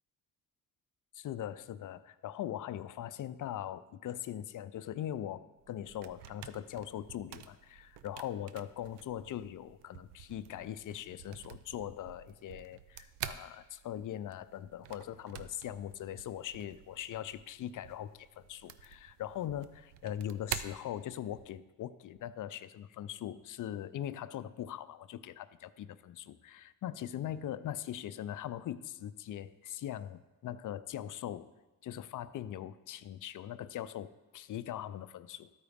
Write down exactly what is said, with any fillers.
是的，是的。然后我还有发现到一个现象，就是因为我跟你说我当这个教授助理嘛，然后我的工作就有可能批改一些学生所做的一些呃测验啊等等，或者是他们的项目之类，是我去我需要去批改，然后给分数。然后呢，呃，有的时候就是我给我给那个学生的分数，是因为他做的不好嘛，我就给他比较低的分数。那其实那个那些学生呢，他们会直接向那个教授，就是发电邮请求那个教授提高他们的分数。